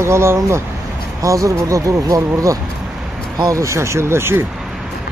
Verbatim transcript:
Qalalarım da hazır burada durublar burada. Hazır şəkildə ki